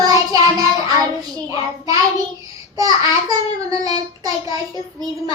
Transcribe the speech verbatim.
Channel Arushi dance diary. तर आज आम्ही बनवले काय काय फ्रीज